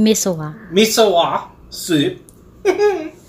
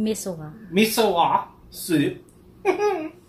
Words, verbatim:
miso miso soup